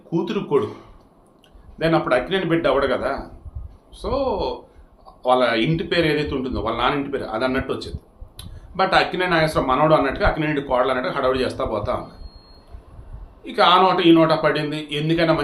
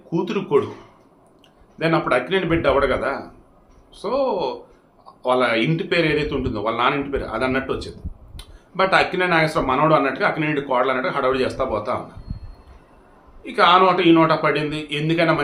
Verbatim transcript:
కూతురు కొడుకు. దెన్ అప్పుడు అక్కినేని బిడ్డ అవడు కదా, సో వాళ్ళ ఇంటి పేరు ఏదైతే ఉంటుందో వాళ్ళ నాన్న ఇంటి పేరు అది అన్నట్టు వచ్చింది. బట్ అక్కినేని నాగేశ్వరరావు మనవడు అన్నట్టుగా అక్కినేని కోడలు అన్నట్టుగా హడావుడి చేస్తూ పోతా ఉన్నారు. ఇక ఆ నోట ఈ నోట పడింది. ఎందుకైనా